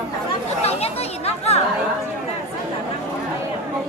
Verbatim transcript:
Taunya tuh enak kok.